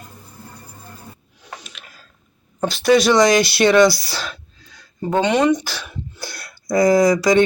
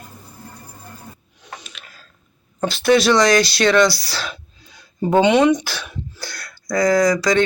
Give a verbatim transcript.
Обстежила я ще раз Бомонт, перевірила